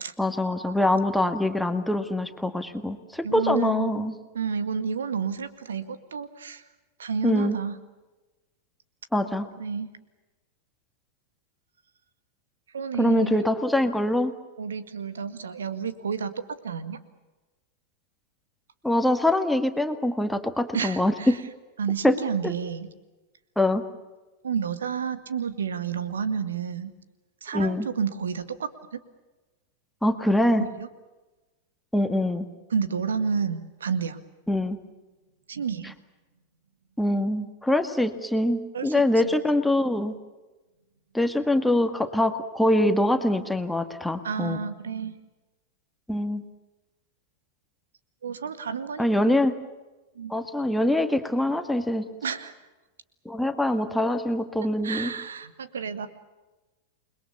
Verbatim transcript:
맞아, 맞아. 왜 아무도 안 얘기를 안 들어주나 싶어 가지고. 이거는 슬프잖아. 음 이건 이건 너무 슬프다. 이것도 음. 당연하다. 맞아. 네. 그러면 그러네. 둘 다 후자인 걸로? 우리 둘 다 후자. 야 우리 거의 다 똑같지 않았냐? 맞아. 사랑 얘기 빼놓고는 거의 다 똑같았던 것 같아. 나는 신기한 게 어. 어 여자친구들이랑 이런 거 하면은 사랑 음. 쪽은 거의 다 똑같거든? 아 그래? 오히려? 음음. 근데 너랑은 반대야. 음. 신기해. 음. 그럴 수 있지. 그럴 수 근데 내 있지. 주변도 내 주변도 가 다 거의 너 같은 입장인 것 같아 다. 어. 아 그래. 음. 뭐 서로 다른 아 거니까. 연애 음. 맞아. 연애 얘기 그만하자 이제. 뭐 해 봐야 뭐 달라지는 것도 없는데. 아 그래 나